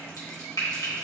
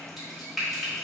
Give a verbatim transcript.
(no speech)